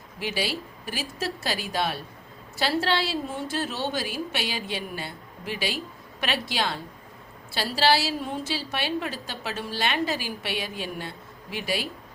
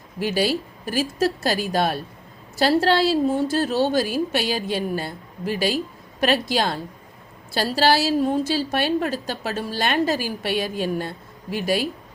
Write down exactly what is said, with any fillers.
விடை ரித்துக் கரிதால். சந்திராயன் மூன்று ரோவரின் பெயர் என்ன? விடை பிரக்யான். சந்திராயன் மூன்றில் பயன்படுத்தப்படும் லேண்டரின் பெயர் என்ன? விடை